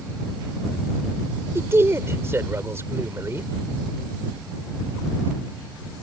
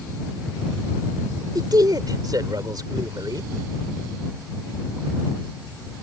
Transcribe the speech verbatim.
"It did," said Ruggles gloomily.